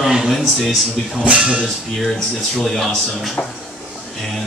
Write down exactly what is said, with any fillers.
On Wednesdays, we'll be calling each other's beards. It's really awesome. And